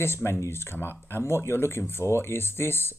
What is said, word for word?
this menu's come up, and what you're looking for is this